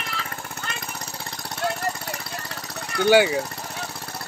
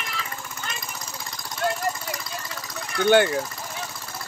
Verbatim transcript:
चिल्लाएगा।